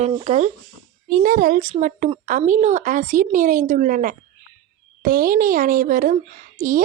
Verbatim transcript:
பெண்கள் மினரல்ஸ் மற்றும் amino acid நிறைந்துள்ளன. தேனை அனைவரும்